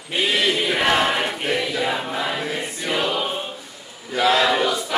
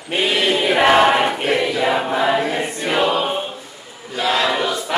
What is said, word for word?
Mira que llama el Señor, y a los